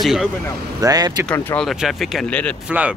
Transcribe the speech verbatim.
They have to control the traffic and let it flow.